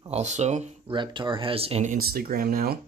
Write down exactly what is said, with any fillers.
Also, Reptar has an Instagram now.